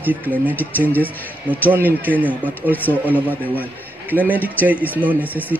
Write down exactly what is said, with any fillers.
climatic changes not only in Kenya but also all over the world. Climatic change is no necessity